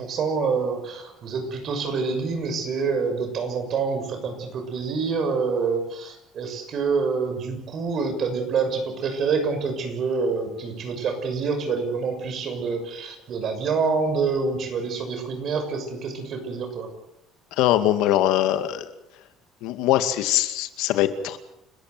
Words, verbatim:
Pourcent, euh, vous êtes plutôt sur les légumes et c'est euh, de temps en temps vous faites un petit peu plaisir. euh, Est-ce que euh, du coup tu as des plats un petit peu préférés quand euh, tu veux, euh, tu, tu veux te faire plaisir, tu vas aller vraiment plus sur de, de la viande ou tu vas aller sur des fruits de mer? Qu'est-ce qui, qu'est-ce qui te fait plaisir toi? Ah, bon, bah alors, euh, moi, c'est, ça va être